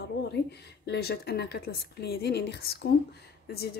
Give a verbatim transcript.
ضروري الا جات انك تلصق اليدين يعني خصكم تزيدوا